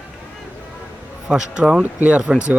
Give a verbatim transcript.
First round clear friends.